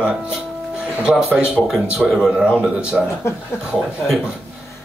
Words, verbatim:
I'm glad Facebook and Twitter weren't around at the time.